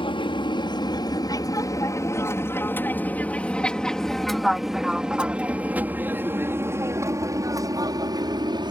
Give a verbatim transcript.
Bye for now.